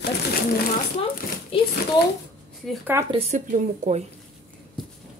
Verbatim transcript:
растительным маслом и стол слегка присыплю мукой.